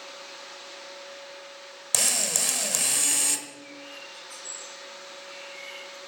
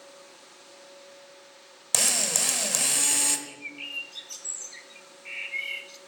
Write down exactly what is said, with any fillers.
(no speech)